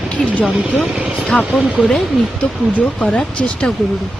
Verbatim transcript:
যন্ত্র স্থাপন করে নিত্য পুজো করার চেষ্টা করুন।